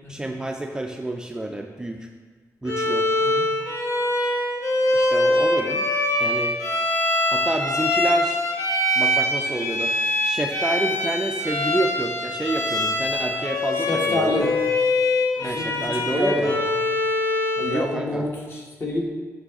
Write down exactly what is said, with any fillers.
şempanze karışımı bir şey böyle büyük, güçlü. İşte o, o bölüm. Yani hatta bizimkiler bak bak nasıl oluyordu. Şeftali bir tane sevgili yapıyordu, ya şey yapıyordu, bir tane erkeğe fazla takıyordu. Yani şeftali doğuyordu. Yok kanka.